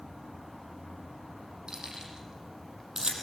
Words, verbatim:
(no speech)